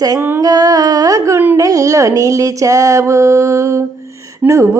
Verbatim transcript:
ఇష్టంగా గుండెల్లో నిలిచావు నువ్వు